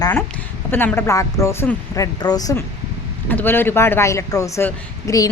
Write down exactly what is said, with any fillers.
ആണ്. അപ്പോൾ നമ്മുടെ ബ്ലാക്ക് റോസും റെഡ് റോസും അതുപോലെ ഒരുപാട് വയലറ്റ് റോസ്, ഗ്രീൻ